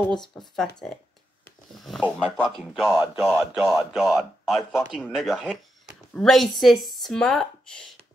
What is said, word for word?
was pathetic. Oh my fucking god, god, god, god. I fucking nigga hate. Racist smutch.